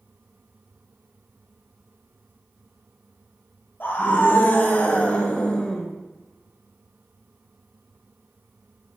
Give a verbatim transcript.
(no speech)